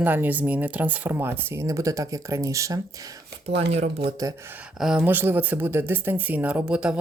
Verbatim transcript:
кардинальні зміни, трансформації. Не буде так, як раніше в плані роботи. Можливо, це буде дистанційна робота.